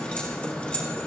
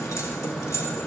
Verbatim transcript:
(no speech)